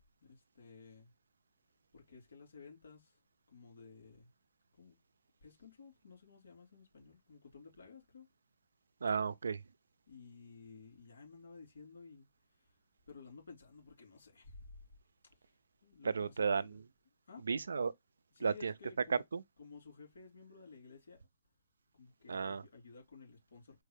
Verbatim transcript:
Este, porque es que las ventas como de, como pest control, no sé cómo se llama eso en español, como control de plagas, creo. Ah, ok. Y, y ya me andaba diciendo y, pero lo ando pensando porque no sé. Lo Pero te pasa que, dan ah, visa o la sí, es tienes que que sacar como, tú. como su jefe es miembro de la iglesia, como que Ah, ay- ayuda con el sponsor